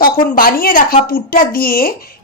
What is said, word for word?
তখন বানিয়ে রাখা পুরটা দিয়ে